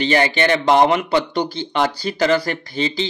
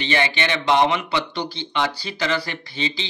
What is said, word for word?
दिया है। कह रहे बावन पत्तों की अच्छी तरह से फेंटी